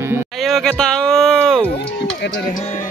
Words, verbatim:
Ayo kita tahu.